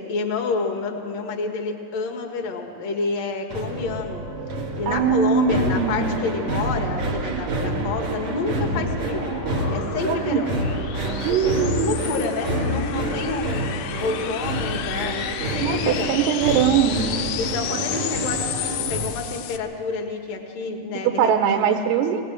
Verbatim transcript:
E meu, meu, meu marido, ele ama verão, ele é colombiano. E na ah. Colômbia, na parte que ele mora, na, na costa, nunca faz frio. É sempre verão. Que loucura, né? Não, não tem um outono, né? É sempre verão. Então, quando ele chegou, pegou uma temperatura ali que aqui, né? O Paraná é mais friozinho.